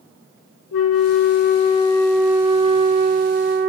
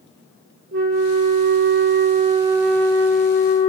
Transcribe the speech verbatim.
(no speech)